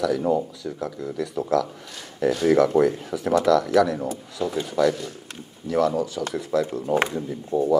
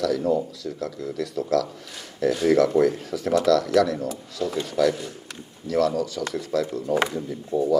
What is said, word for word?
材の収穫ですとか、冬囲い、そしてまた屋根の消雪パイプ、庭の消雪パイプの準備もこう終わ